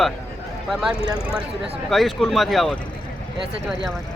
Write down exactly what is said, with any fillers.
પરમાર મિલન કુમાર સુરેશભાઈ. કઈ સ્કૂલમાંથી આવો છો? એસએચ વરિયામાંથી.